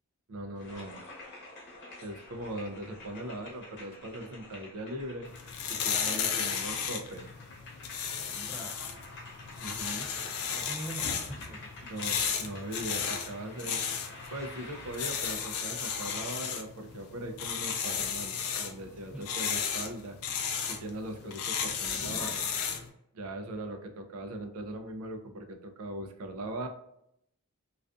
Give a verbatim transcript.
No, no, no. Es como donde se pone la vela, pero es para hacer sentadilla libre y tirar el tenemos tope. No, no, y acá va a ser, pues sí se podía, pero se puede sacar la barra porque afuera hay como unos paranos donde se hace toda la espalda y tiene las cositas para poner la barra. Ya eso era lo que tocaba hacer, entonces era muy maluco porque tocaba buscar la barra